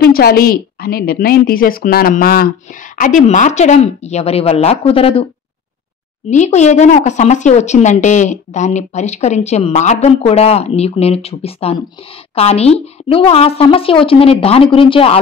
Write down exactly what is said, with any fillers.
ఒప్పించాలి అని నిర్ణయం తీసేసుకున్నానమ్మా. అది మార్చడం ఎవరి వల్ల కుదరదు. నీకు ఏదైనా ఒక సమస్య వచ్చిందంటే దాన్ని పరిష్కరించే మార్గం కూడా నీకు నేను చూపిస్తాను. కానీ నువ్వు ఆ సమస్య వచ్చిందని దాని గురించే